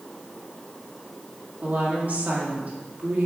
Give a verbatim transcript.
The ladder was silent. Breathe.